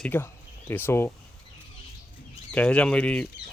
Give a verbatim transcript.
ਠੀਕ ਆ। ਤੇ ਸੋ ਕਹੇ ਜਾ ਮੇਰੀ